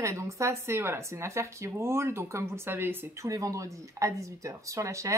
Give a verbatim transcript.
Et donc ça c'est voilà, c'est une affaire qui roule, donc comme vous le savez c'est tous les vendredis à dix-huit heures sur la chaîne.